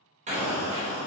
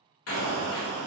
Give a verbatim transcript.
(no speech)